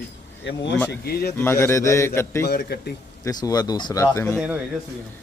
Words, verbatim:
ਇਹ ਮੂੰਹ ਛਿੱਗੀ ਜੇ ਮਗਰ ਇਹਦੇ ਕੱਟੀ ਮਗਰ ਕੱਟੀ ਤੇ ਸੂਆ ਦੂਸਰਾ ਤੇ ਦਿਨ ਹੋਏ ਜੇ ਸੂਈ ਨੂੰ